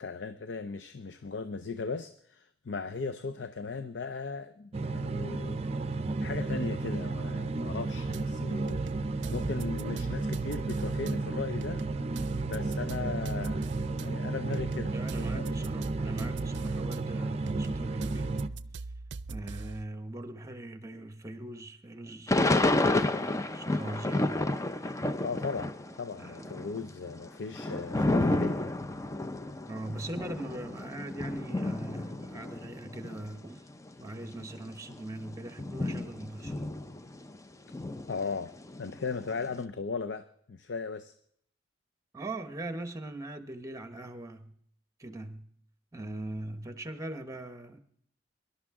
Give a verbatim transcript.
بتاع الاغاني بتاعتها مش مش مجرد مزيكا بس، مع هي صوتها كمان بقى حاجه تانية كده، ما اعرفش بس ممكن مش ناس كتير بتوافقني في الراي ده، بس انا انا دماغي كده. انا معاك بصراحه، انا معاك بصراحه ورده صوتها جميل. آه وبرضه بحالي فيروز فيروز اه طبعا طبعا فيروز مفيش اه بس انا بقى لما ببقى قاعد يعني آه، قاعده رايقه كده وعايز مثلا افصل دماغي وكده، احب بقى اشغل ام كلثوم. اه انت كده لما تبقى قاعد قاعده مطوله بقى مش رايقه بس. اه يعني مثلا قاعد بالليل على القهوه كده، آه فتشغلها بقى